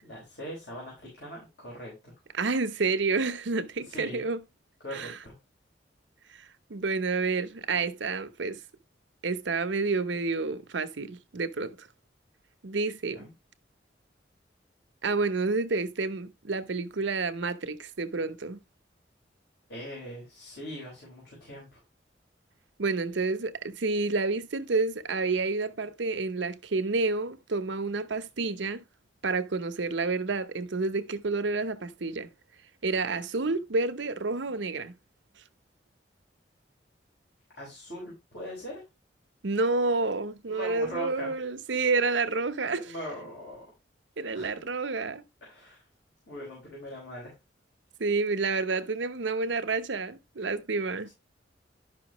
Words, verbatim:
La C, sabana africana, correcto. Ah, ¿en serio? No te Sí, creo. correcto. Bueno, a ver, ah, esta pues estaba medio, medio fácil de pronto. Dice, Ya. ah, bueno, no sé si te viste la película Matrix de pronto. Eh, sí, hace mucho tiempo. Bueno, entonces, si la viste, entonces ahí hay una parte en la que Neo toma una pastilla para conocer la verdad. Entonces, ¿de qué color era esa pastilla? ¿Era azul, verde, roja o negra? ¿Azul puede ser? No, no era No, roja. azul, sí, era la roja, No. era la roja. Bueno, primera mala. Sí, la verdad tenemos una buena racha, lástima.